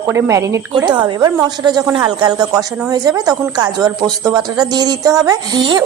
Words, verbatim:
করে ম্যারিনেট করতে হবে। এবার মশলাটা যখন হালকা হালকা কষানো হয়ে যাবে তখন কাজু আর পোস্ত বাটাটা দিয়ে দিতে হবে। দিয়ে